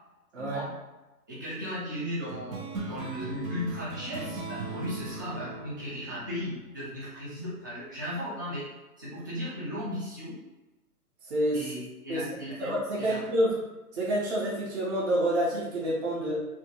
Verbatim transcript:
Ouais. Et quelqu'un qui est né dans dans le l'ultra richesse, bah, pour lui ce sera, voilà, conquérir un pays, devenir président, enfin le j'invente, hein, mais c'est pour te dire que l'ambition C'est c'est et et la et la c'est et c'est et quelque la chose c'est quelque chose effectivement de relatif qui dépend de